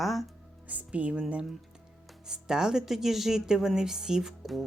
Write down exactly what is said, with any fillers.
з півнем. Стали тоді жити вони всі в купі.